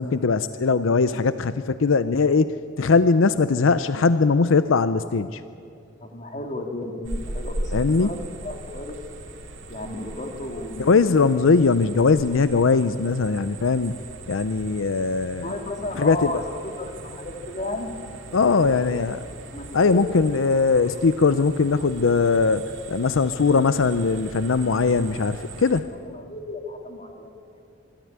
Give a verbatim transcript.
ممكن تبقى اسئله وجوائز، حاجات خفيفه كده اللي هي ايه تخلي الناس ما تزهقش لحد ما موسى يطلع على الستيج. طب ما حلوه دي، فاهمني؟ يعني برضه جوائز رمزيه مش جوائز اللي هي جوائز مثلا، يعني فاهم يعني آه حاجات اه يعني ايوه ممكن آه ستيكرز، ممكن ناخد آه مثلا صوره مثلا لفنان معين مش عارف كده.